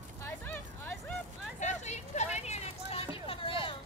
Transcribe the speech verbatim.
Eyes up, eyes up, eyes up. Okay, so you can come in here next time you come around.